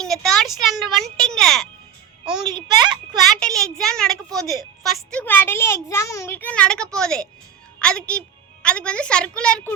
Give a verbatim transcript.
நீங்க third standard வந்துட்டீங்க. உங்களுக்கு இப்போ குவார்டர்லி எக்ஸாம் நடக்க போகுது. ஃபஸ்ட்டு குவார்டர்லி எக்ஸாம் உங்களுக்கு நடக்க போகுது. அதுக்கு அதுக்கு வந்து சர்க்குலர்